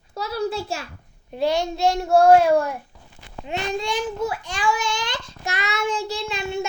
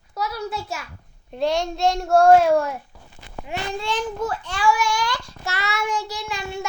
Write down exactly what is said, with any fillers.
প্রথম থেকে rain rain গো away rain rain গো away কামে কি